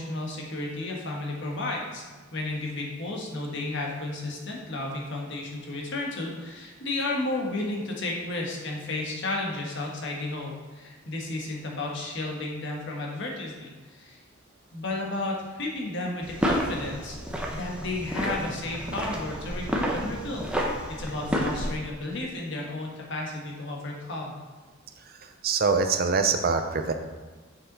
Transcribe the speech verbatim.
emotional security a family provides. When individuals know they have consistent, loving foundation to return to, they are more willing to take risks and face challenges outside the home. This isn't about shielding them from adversity, but about equipping them with the confidence that they have a safe harbor to recover and rebuild. It's about fostering a belief in their own capacity to overcome. So it's less about prevent